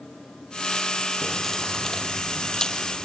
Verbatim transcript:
(no speech)